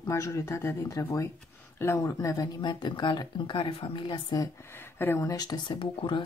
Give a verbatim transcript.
majoritatea dintre voi la un eveniment în care, în care familia se reunește, se bucură,